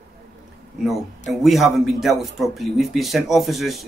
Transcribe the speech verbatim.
No, and we haven't been dealt with properly. We've been sent officers